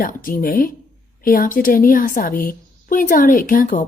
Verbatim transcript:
တောက်ကြီးမယ်ဖျားဖြစ်တဲ့နေရာစပြီးပွင့်ကြတဲ့ခန်းကော်